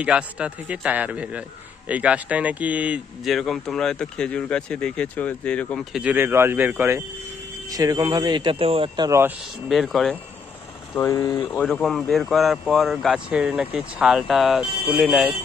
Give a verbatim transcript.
এই গাছটা থেকে টায়ার বের হয়। এই গাছটায় নাকি যেরকম তোমরা হয়তো খেজুর গাছে দেখেছো যেরকম খেজুরের রস বের করে, সেরকম ভাবে এটাতেও একটা রস বের করে। তো ওই রকম বের করার পর গাছের নাকি ছালটা তুলে নেয়।